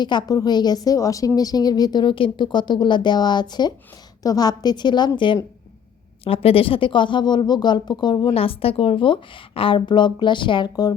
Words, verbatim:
কাপড় হয়ে গেছে। ওয়াশিং মেশিনের ভিতরেও কিন্তু কতগুলো দেওয়া আছে। তো ভাবতেছিলাম যে আপনাদের সাথে কথা বলবো, গল্প করব, নাস্তা করব আর ব্লগগুলো শেয়ার করব।